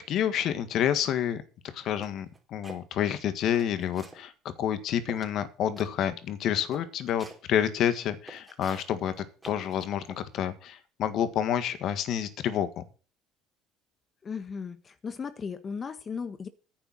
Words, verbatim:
Какие вообще интересы, так скажем, у твоих детей или вот какой тип именно отдыха интересует тебя вот в приоритете, а, чтобы это тоже, возможно, как-то могло помочь а, снизить тревогу? Мгм. Ну смотри, у нас, ну,